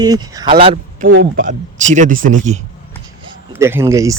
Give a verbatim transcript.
হালার পো ছিঁড়ে দিছে নাকি দেখেন গাইস